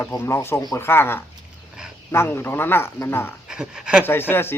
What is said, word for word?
ผมลองทรงเปิดข้างอ่ะนั่งอยู่ตรงนั้นน่ะนั่นน่ะใส่เสื้อสี